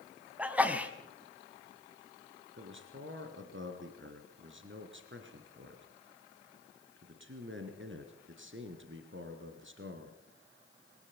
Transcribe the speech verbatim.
that was far above the earth. There was no expression for it. To the two men in it, it seemed to be far above the star.